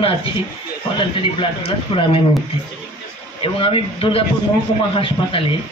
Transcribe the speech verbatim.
আছি voluntary blood donors ফোরামের মধ্যে এবং আমি দুর্গাপুর মহকুমা হাসপাতালে